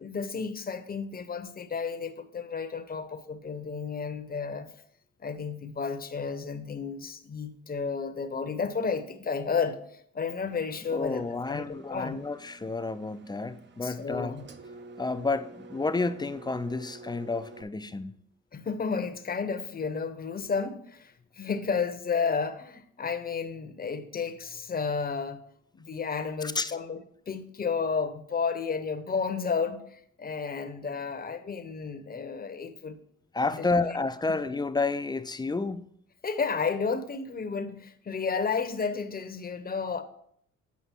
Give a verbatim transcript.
The Sikhs, I think they once they die, they put them right on top of the building, and uh, I think the vultures and things eat uh, their body. That's what I think I heard, but I'm not very sure whether Oh, that's right or I'm I'm wrong. not sure about that, but uh, So uh, but what do you think on this kind of tradition? it's kind of, you know, gruesome because uh, I mean it takes uh, the animal to come and pick your body and your bones out, and uh, I mean uh, it would After destroy. after you die, it's you. I don't think we would realize that it is, you know,